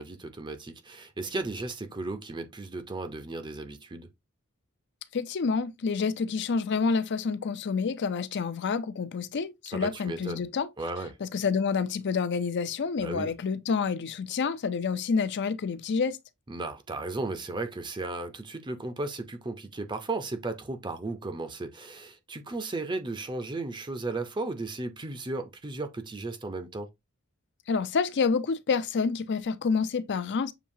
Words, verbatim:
vite automatique. Est-ce qu'il y a des gestes écolos qui mettent plus de temps à devenir des habitudes? Effectivement, les gestes qui changent vraiment la façon de consommer, comme acheter en vrac ou composter, Ah bah, ceux-là tu prennent plus de m'étonnes. temps Ouais, ouais. parce que ça demande un petit peu d'organisation, mais Bah bon, oui. avec le temps et du soutien, ça devient aussi naturel que les petits gestes. Non, tu raison, mais c'est vrai que c'est un tout de suite le compost, c'est plus compliqué. Parfois, on ne sait pas trop par où commencer. Tu conseillerais de changer une chose à la fois ou d'essayer plusieurs plusieurs petits gestes en même temps? Alors sache qu'il y a beaucoup de personnes qui préfèrent commencer par un